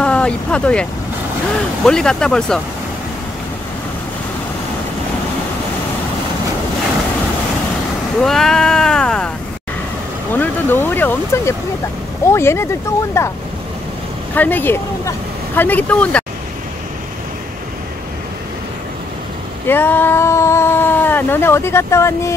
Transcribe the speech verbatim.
아, 이 파도에 멀리 갔다 벌써. 우와, 오늘도 노을이 엄청 예쁘겠다. 오, 얘네들 또 온다. 갈매기 또 온다. 갈매기 또 온다. 야, 너네 어디 갔다 왔니?